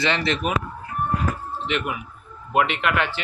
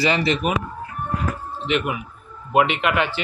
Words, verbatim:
design দেখুন দেখুন body কাট আছে